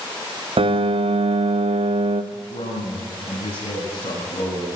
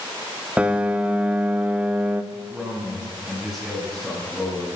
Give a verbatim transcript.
From and this other stuff lower.